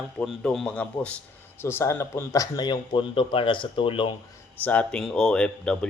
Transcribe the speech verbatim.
pondo mga boss. So saan napunta na yung pondo para sa tulong sa ating O F W?